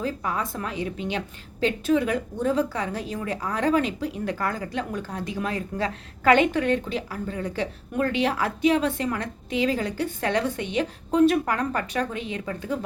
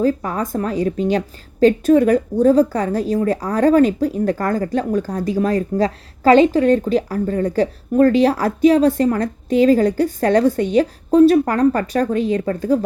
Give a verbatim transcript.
பாசமாக இருப்பீங்க. பெற்றோர்கள், உறவுக்காரங்க இவங்களுடைய அரவணைப்பு இந்த காலகட்டத்தில் உங்களுக்கு அதிகமாக இருக்குங்க. கலைத்துறையில் இருக்கக்கூடிய அன்பர்களுக்கு உங்களுடைய அத்தியாவசியமான தேவைகளுக்கு செலவு செய்ய கொஞ்சம் பணம் பற்றாக்குறை ஏற்படுறதுக்கு